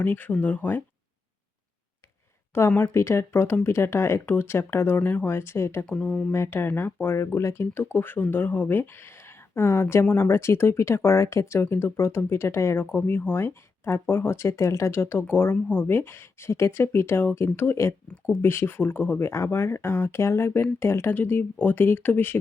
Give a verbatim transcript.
অনেক সুন্দর হয়। তো আমার পিঠার প্রথম পিঠাটা একটু চ্যাপ্টা ধরনের হয়েছে, এটা কোনো ম্যাটার না। পরেরগুলা কিন্তু খুব সুন্দর হবে। আ যেমন আমরা চিতই পিঠা করার ক্ষেত্রেও কিন্তু প্রথম পিঠাটা এরকমই হয়। তারপর হচ্ছে তেলটা যত গরম হবে সেক্ষেত্রে পিঠাও কিন্তু এ খুব বেশি ফুলকো হবে। আবার আ খেয়াল রাখবেন তেলটা যদি অতিরিক্ত বেশি